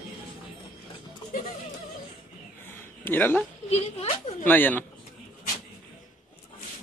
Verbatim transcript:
Mírala. No, ya no.